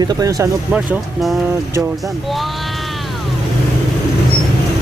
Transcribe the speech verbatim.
Dito pa yung Son of Mars, oh, na Jordan. Wow!